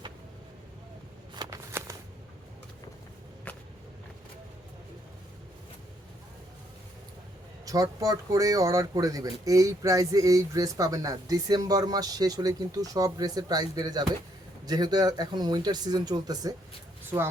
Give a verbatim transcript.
ছটপট করে অর্ডার করে দিবেন, এই প্রাইসে এই ড্রেস পাবেন না। ডিসেম্বর মাস শেষ হলে কিন্তু সব ড্রেসের প্রাইস বেড়ে যাবে, যেহেতু এখন উইন্টার সিজন চলতেছে। সো